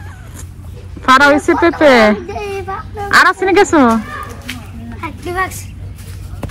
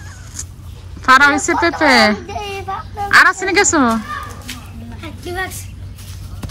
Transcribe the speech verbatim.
পারা হইছে পেপে আর আছে না কিছু